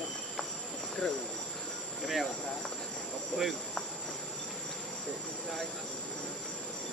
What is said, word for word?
Kreu. Kreu. Kreu.